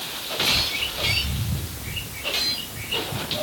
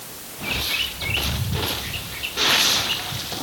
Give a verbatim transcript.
(no speech)